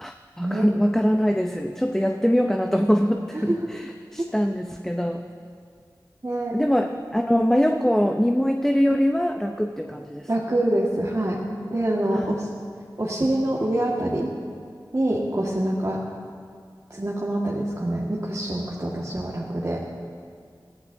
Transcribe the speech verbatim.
わかん、わからないです。ちょっとやってみようかなと思ったりしたんですけど、でも、あの、真横に向いてるよりは楽っていう感じですか？楽です。はい。で、あの、お、お尻の上あたりに、こう背中、背中のあたりですかね、にクッション置くと私は楽で。